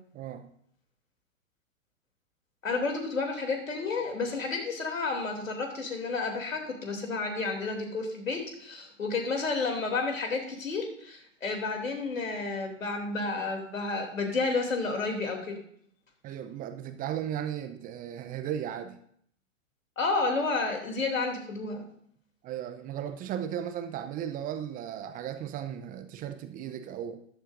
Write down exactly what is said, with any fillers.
آه. أنا برضه كنت باعمل حاجات تانية، بس الحاجات دي صراحة ما تطرّقتش إن أنا أبيعها، كنت باسيبها عادي عندنا decor في البيت، وكانت مثلًا لمّا باعمل حاجات كتير آآ بعدين باعم ب ب بادّيها ل مثلًا لقرايبي أو كده. أيوه، ما بتدّيها لهم يعني بت هدية عادي. آه، اللي هو زيادة عندي خدوها. أيوه، أيوه. ما جرّبتيش قبل كده مثلًا تعملي اللي هو ال حاجات مثلًا تيشيرت بإيدِك أو